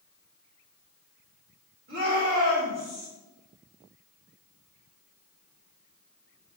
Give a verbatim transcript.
Lance!